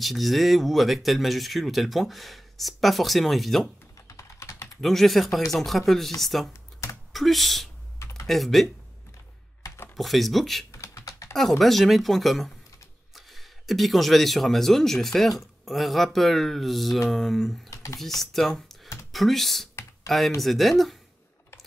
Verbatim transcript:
utiliser, ou avec telle majuscule ou tel point. C'est pas forcément évident. Donc je vais faire par exemple Apple Vista plus F B pour Facebook, arobase gmail point com. Et puis quand je vais aller sur Amazon, je vais faire Rapples euh, Vista plus A M Z N,